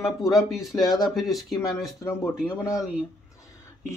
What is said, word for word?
मैं पूरा पीस लिया था, फिर इसकी मैंने इस तरह बोटियाँ बना ली हैं।